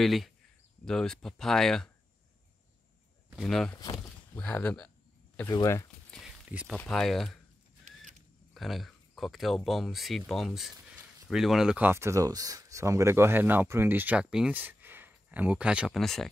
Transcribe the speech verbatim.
Really, those papaya, you know, we have them everywhere. These papaya kind of cocktail bombs, seed bombs. Really want to look after those. So I'm gonna go ahead now, prune these jack beans, and we'll catch up in a sec.